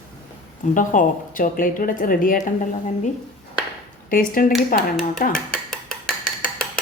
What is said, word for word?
നമ്മുടെ ഹോ ചോക്ലേറ്റ് ഇവിടെ റെഡി ആയിട്ടുണ്ടല്ലോ കൻവി. ടേസ്റ്റ് ഉണ്ടെങ്കിൽ പറയണം കേട്ടോ.